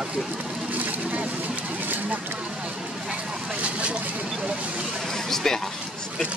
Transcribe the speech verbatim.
Sperra.